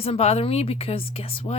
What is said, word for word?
doesn't bother me because guess what?